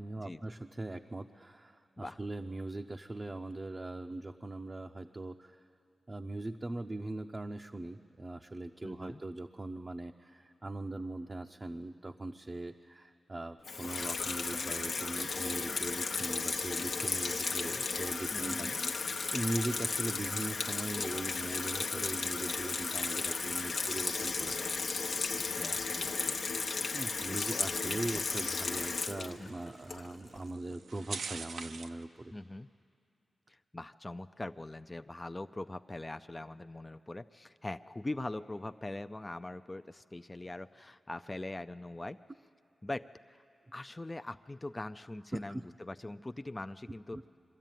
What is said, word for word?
আমিও জি, জি। আপনার সাথে একমত। বাহ! আসলে মিউজিক আসলে আমাদের আ যখন আমরা হয়তো আ মিউজিক তো আমরা বিভিন্ন কারণে শুনি। আ আসলে কেউ হুম, হুম। হয়তো যখন মানে আনন্দের মধ্যে আছেন, তখন সে আ কোনো রক মিউজিক বা এরকম মিউজিক টিউজিক শুনে বা কেউ দুঃখের মধ্যে থাকলে সে দুঃখের হুম, গান। হুম। তো মিউজিক আসলে বিভিন্ন সময়ে ওই মুড অনুসারে ওই মিউজিকগুলো কিন্তু আমাদের আসলে মুড পরিবর্তন করে দেয়। বাহ! হুম, মিউজিক আসলেই একটা ভালো একটা হুম, মা আ আমাদের প্রভাব ফেলে আমাদের মনের উপরে। হুম, হুম। বাহ! চমৎকার বললেন যে ভালো প্রভাব ফেলে আসলে আমাদের মনের উপরে। হ্যাঁ, খুবই ভালো প্রভাব ফেলে এবং আমার উপর স্পেশালি আরো আ ফেলে I don't know why। But আসলে আপনি তো গান শুনছেন আমি বুঝতে পারছি এবং প্রতিটি মানুষই কিন্তু